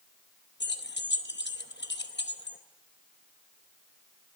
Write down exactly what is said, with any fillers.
(no speech)